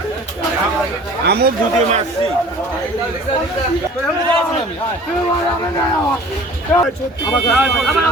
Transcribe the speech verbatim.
আমুক দুধে মারছি